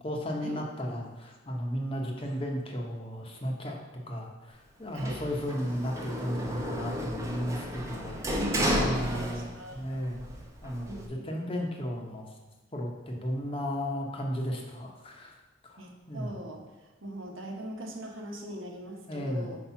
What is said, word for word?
高さんになったらあのみんな受験勉強をしなきゃとか、あのそういう風になっていくんじゃないかなと思いますけど、ね、あの受験勉強の頃ってどんな感じでした？えっと、うん、もうだいぶ昔の話になりますけど、えー